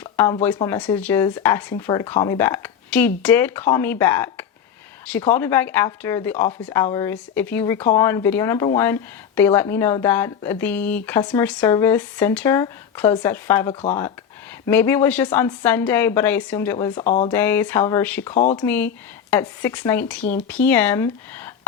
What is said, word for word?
um, voicemail messages asking for her to call me back. She did call me back. She called me back after the office hours. If you recall on video number one, they let me know that the customer service center closed at five o'clock. Maybe it was just on Sunday, but I assumed it was all days. However, she called me at six nineteen p m